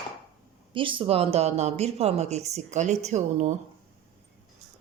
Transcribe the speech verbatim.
bir su bardağından bir parmak eksik galeta unu,